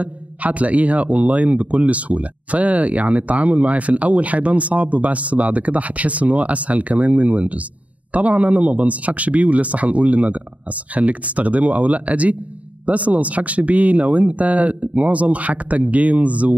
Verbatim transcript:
هتلاقيها اونلاين بكل سهوله. فيعني التعامل معاه في الاول هيبان صعب، بس بعد كده هتحس ان هو اسهل كمان من ويندوز. طبعا انا ما بنصحكش بيه، ولسه هنقول انك خليك تستخدمه او لا دي، بس ما انصحكش بيه لو انت معظم حاجتك جيمز